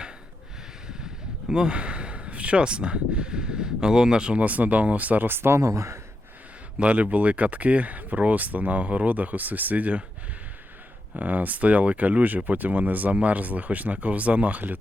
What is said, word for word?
Ну, вчасно. Головне, що в нас недавно все розтануло. Далі були катки, просто на огородах у сусідів. Стояли калюжі, потім вони замерзли, хоч на ковзанах літали.